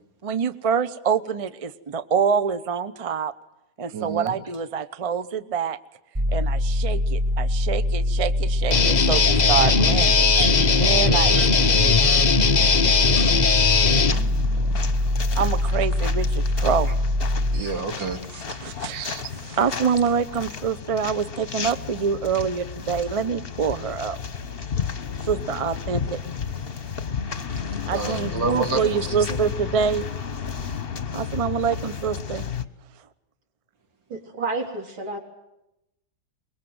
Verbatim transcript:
When you first open it, it's, the oil is on top. And so mm-hmm. what I do is I close it back and I shake it. I shake it, shake it, shake it so it starts blending. Then I... I'm a crazy Richard Pro. Yeah, okay. Assalamu alaikum, sister. I was taken up for you earlier today. Let me pull her up. Sister Authentic. I came through for you, sister, today. Assalamu alaikum, sister. Wa alaikum salam.